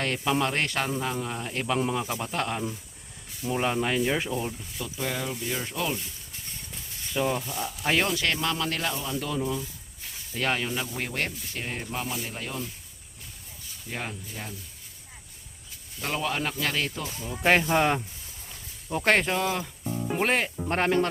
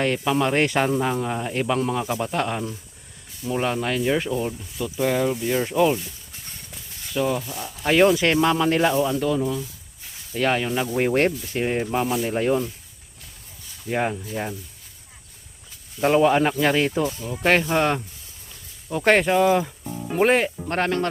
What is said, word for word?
ay pamarisan ng uh, ibang mga kabataan mula nine years old to twelve years old. So uh, ayun si mama nila o oh, andoon oh. Ayan, yung nagwe-web si mama nila yon. Yan, yan. Dalawa anak niya rito. Okay, uh, okay, so muli maraming maraming